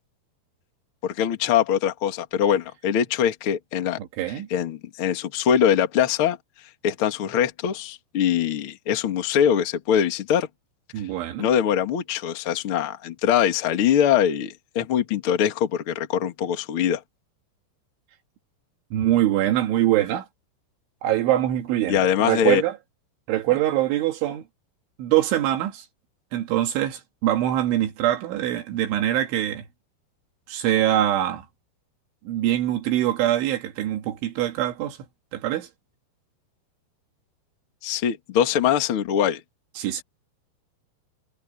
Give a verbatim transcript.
porque él luchaba por otras cosas. Pero bueno, el hecho es que en la, Ok. en, en el subsuelo de la plaza están sus restos y es un museo que se puede visitar. No Bueno. demora mucho, o sea, es una entrada y salida y es muy pintoresco porque recorre un poco su vida. Muy buena, muy buena. Ahí vamos Y incluyendo. además de... Recuerda, recuerda, Rodrigo, son dos semanas, entonces vamos a administrarla de, de manera que sea bien nutrido cada día, que tenga un poquito de cada cosa. ¿Te parece? Sí, dos semanas en Uruguay. Sí,